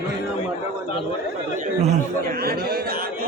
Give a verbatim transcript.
Mm-hmm.